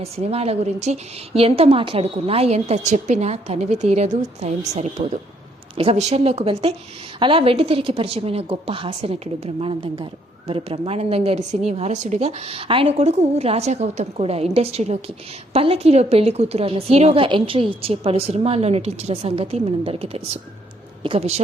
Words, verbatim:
సినిమాల గురించి ఎంత మాట్లాడుకున్నా ఎంత చెప్పినా తనివి తీరదు, టైం సరిపోదు. ఇక విషయంలోకి వెళ్తే అలా వెండితెరకి పరిచయమైన గొప్ప హాస్యనటుడు బ్రహ్మానందం గారు. మరి బ్రహ్మానందం గారి సినీ వారసుడిగా ఆయన కొడుకు రాజా గౌతమ్ కూడా ఇండస్ట్రీలోకి పల్లకీలో పెళ్లి కూతురు అన్న హీరోగా ఎంట్రీ ఇచ్చి పలు సినిమాల్లో నటించిన సంగతి మనందరికీ తెలుసు. ఇక విషయం